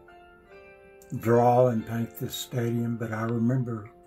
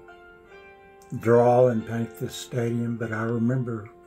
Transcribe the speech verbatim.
draw and paint this stadium, but I remember